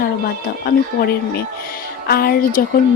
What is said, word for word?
আরও বাদ দাও, আমি পরের মেয়ে। আর যখন